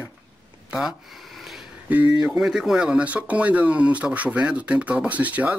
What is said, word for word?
tá? E eu comentei com ela, né? Só que como ainda não, não estava chovendo, o tempo estava bastante estiado,